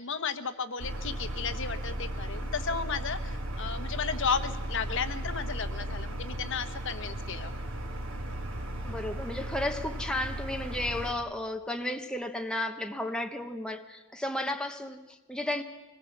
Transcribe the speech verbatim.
मग माझे पप्पा बोलले, "ठीक आहे, तिला जे वाटेल ते करेल." तसं मग माझं अ, म्हणजे मला जॉब लागल्यानंतर माझं लग्न झालं. म्हणजे मी त्यांना असं कन्विन्स केलं. बरोबर. म्हणजे खरंच खूप छान तुम्ही म्हणजे एवढं अ, कन्विन्स केलं त्यांना आपल्या भावना ठेवून मन असं मनापासून म्हणजे त्यां